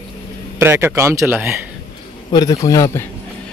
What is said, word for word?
track का काम चला है और देखो यहाँ पे